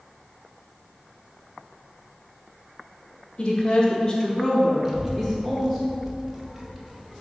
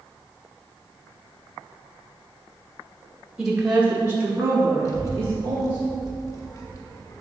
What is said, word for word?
He declares that Mister Broberg is also important.